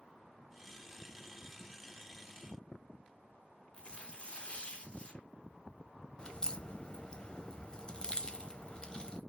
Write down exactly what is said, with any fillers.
(no speech)